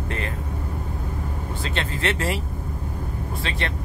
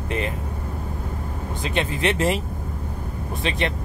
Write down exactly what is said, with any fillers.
É. Você quer viver bem, você quer